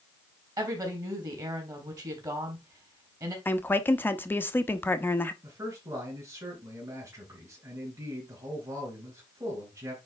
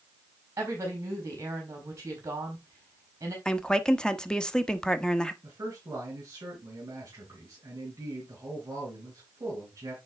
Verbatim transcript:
Everybody knew the errand on which he had gone, and it I am quite content to be a sleeping partner in the The first line is certainly a masterpiece, and indeed the whole volume is full of jet